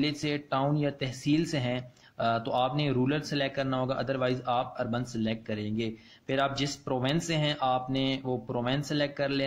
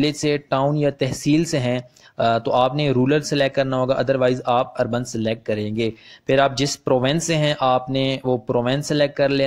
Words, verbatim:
Village से, town या तहसील से हैं तो आपने रूरल सेलेक्ट करना होगा, अदरवाइज आप अर्बन सेलेक्ट करेंगे। फिर आप जिस प्रोविंस से हैं आपने वो प्रोविंस सेलेक्ट कर लेना।